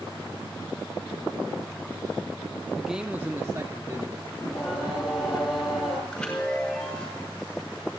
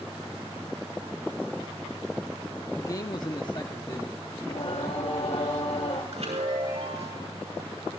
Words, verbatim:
The game was in the second inning.